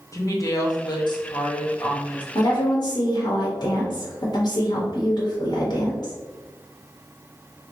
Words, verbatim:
Give me Dale's lips parted on this. Let everyone see how I dance. Let them see how beautifully I dance.